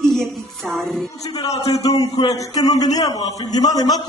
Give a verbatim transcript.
bizzarre. Considerate dunque che non veniamo a fin di male ma